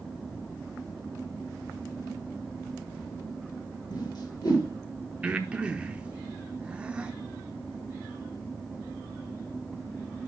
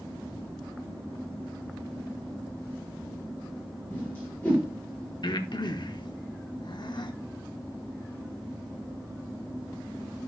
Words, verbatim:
(no speech)